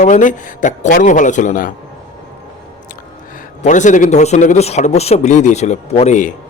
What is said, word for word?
হয়নি, তার কর্ম ভালো ছিল না। পরে সে কিন্তু ধর্ষণটা কিন্তু সর্বস্ব বিলিয়ে দিয়েছিল। পরে